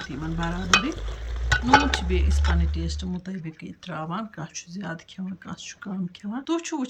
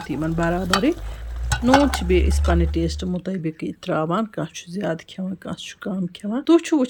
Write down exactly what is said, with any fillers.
تِمن برابرٕے نوٗن چھِ بیٚیہِ أسۍ پننہِ ٹیسٹ مُطٲبق تراوان کانٛہہ چھُ زیادٕ کھٮ۪وان کانٛہہ چھُ کم کھٮ۪وان تُہۍ چھُ